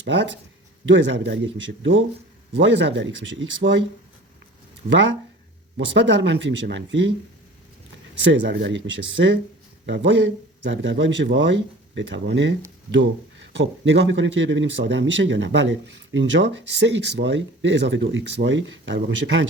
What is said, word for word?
بعد دو ضرب در یک میشه دو، y ضرب در x میشه xy و مثبت در منفی میشه منفی، سه ضرب در یک میشه سه و y ضرب در y میشه y به توان دو. خب نگاه میکنیم که ببینیم ساده هم میشه یا نه. بله اینجا سه ایکس وای به اضافه دو ایکس وای در واقع میشه پنج